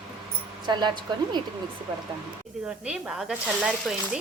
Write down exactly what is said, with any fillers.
చల్లార్చుకొని వీటిని మిక్సీ పడతాను. ఇదిగోండి బాగా చల్లారిపోయింది.